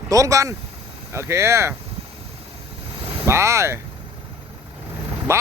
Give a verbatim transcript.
ตรงกันโอเคไป